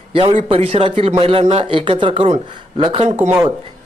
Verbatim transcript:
यावेळी परिसरातील महिलांना एकत्र करून लखन कुमावत